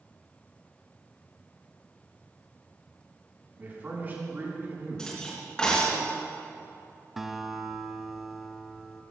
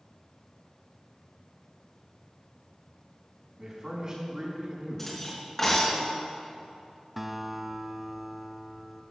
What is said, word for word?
They furnished three canoes.